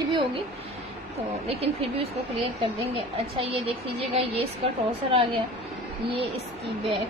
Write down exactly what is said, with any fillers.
भी होगी तो, लेकिन फिर भी उसको क्लियर कर देंगे। अच्छा ये देख लीजिएगा, ये इसका ट्राउजर आ गया, ये इसकी बैक